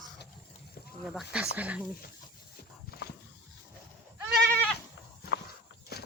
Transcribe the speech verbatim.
Nabaktas pa lang.